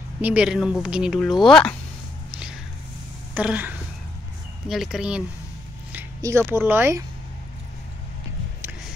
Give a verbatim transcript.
Ini biarin numbuh begini dulu. Ter tinggal dikeringin. Iga purloy.